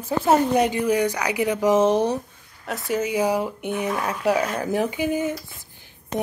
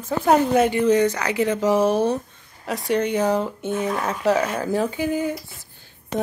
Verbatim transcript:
Sometimes what I do is I get a bowl of cereal and I put her milk in it.